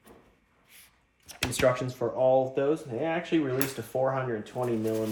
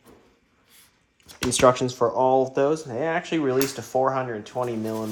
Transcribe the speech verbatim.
Instructions for all of those. They actually released a four hundred twenty millimeter